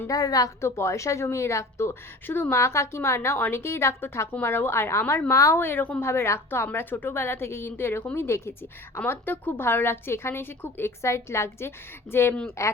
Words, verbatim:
ভান্ডার রাখতো, পয়সা জমিয়ে রাখতো। শুধু মা কাকিমার না, অনেকেই রাখতো, ঠাকুমারাও। আর আমার মাও এরকমভাবে রাখতো। আমরা ছোটোবেলা থেকে কিন্তু এরকমই দেখেছি। আমার তো খুব ভালো লাগছে, এখানে এসে খুব এক্সাইট লাগছে যে